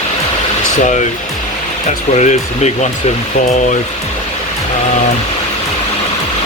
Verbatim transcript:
So that's what it is, the MiG one seventy-five. Um,